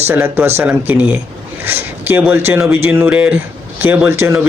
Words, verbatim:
সাল্লাতু ওয়াস সালামকে নিয়ে। কে বলছে নবীজির নূরের, কে বলছে নবী